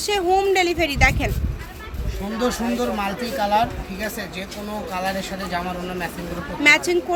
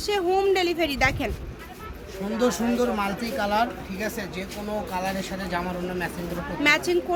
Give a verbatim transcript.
সে home delivery দেখেন সুন্দর সুন্দর মাল্টি কালার, ঠিক আছে, যে কোনো কালারের সাথে জামার অন্য ম্যাচিং করে ম্যাচিং